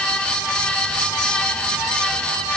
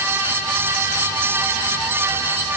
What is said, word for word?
(no speech)